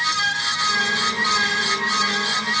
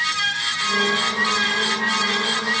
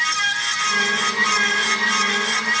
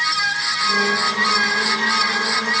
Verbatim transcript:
(no speech)